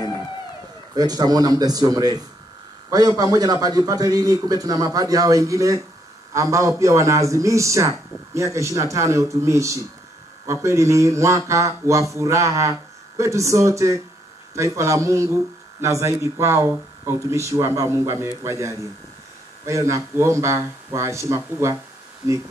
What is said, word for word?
Kwa hiyo tutamuona muda sio mrefu. Kwa hiyo pamoja na Padri Paterini, kumbe tuna mapadi hao wengine ambao pia wanaazimisha miaka ishirini na tano ya utumishi. Kwa kweli ni mwaka wa furaha kwetu sote, taifa la Mungu, na zaidi kwao kwa utumishi ambao Mungu amewajalia. Kwa hiyo nakuomba kwa heshima kubwa ni